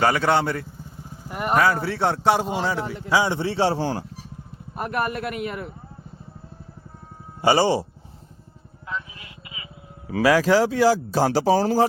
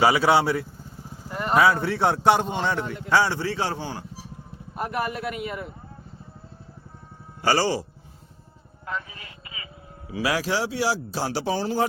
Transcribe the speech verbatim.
ਗੱਲ ਕਰਾ ਮੇਰੇ ਹੈਂਡ ਫ੍ਰੀ ਕਰ ਕਰ phone hand free hand free ਕਰ ਫੋਨ ਆ ਗੱਲ ਕਰੀ ਯਾਰ ਹੈਲੋ ਮੈਂ ਕਿਹਾ ਵੀ ਆ ਗੰਦ ਪਾਉਣ ਨੂੰ